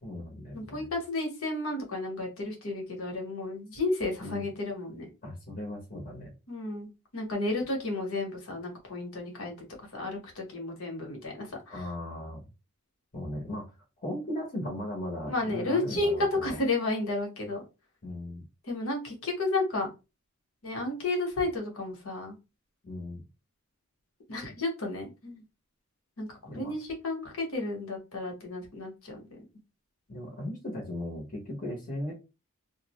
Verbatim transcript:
そうなんだよ。ポイ活でせんまんとかなんかやってる人いるけど、あれもう人生捧げてるもんね。うん、あ、それはそうだね。うん。なんか寝るときも全部さ、なんかポイントに変えてとかさ、歩くときも全部みたいなさ。ああ、そうね。まあ、本気出せばまだまだ。まあね、ルーチン化とかすればいいんだろうけど。うん、でもなんか結局なんか、ね、アンケートサイトとかもさ、うん、なんかちょっとね、なんかこれに時間かけてるんだったらってなっちゃうんだよね。でもあの人たちも結局 エスエヌ